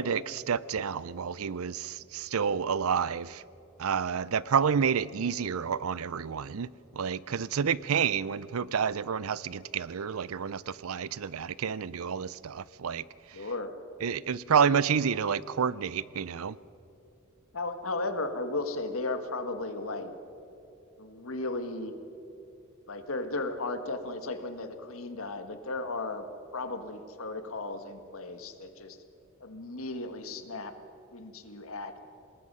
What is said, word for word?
Benedict stepped down while he was still alive. Uh, that probably made it easier on everyone. Like, because it's a big pain when the Pope dies, everyone has to get together. Like, everyone has to fly to the Vatican and do all this stuff. Like, sure. it, it was probably much easier to, like, coordinate, you know? However, I will say they are probably, like, really, like, there there are definitely, it's like when the, the Queen died, like, there are probably protocols in place that just immediately snap into act